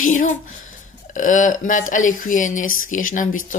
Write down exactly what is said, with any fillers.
írom, mert elég hülyén néz ki, és nem biztos,